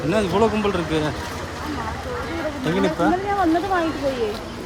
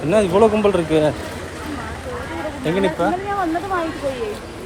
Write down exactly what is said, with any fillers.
என்ன இவ்வளோ கும்பல் இருக்கு? எங்கே நிற்ப?